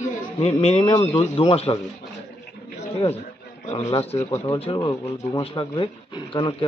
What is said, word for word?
Minimum দু মাস লাগবে, ঠিক আছে। লাস্টে কথা বলছিল, দু মাস লাগবে, কেন